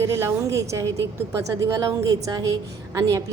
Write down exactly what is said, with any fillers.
वगैरे लावून घ्यायचे आहेत, एक तुपाचा दिवा लावून घ्यायचा आहे आणि आपली